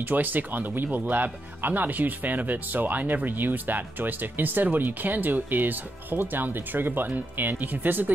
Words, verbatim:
joystick on the Weeble Lab. I'm not a huge fan of it, so I never use that joystick. Instead, what you can do is hold down the trigger button and you can physically